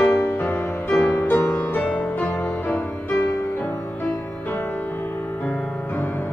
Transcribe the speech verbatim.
(no speech)